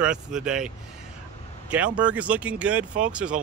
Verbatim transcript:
the rest of the day. Gatlinburg is looking good, folks. There's a